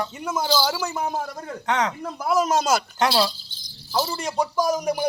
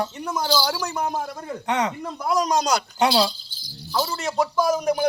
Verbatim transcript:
இன்னும் அருமை மாமார் அவர்கள் இன்னும் பாலன் மாமார் அவருடைய பொற்பால் வந்த